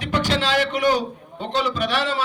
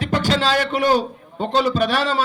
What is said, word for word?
ప్రతిపక్ష నాయకులు ఒకళ్ళు ప్రధాన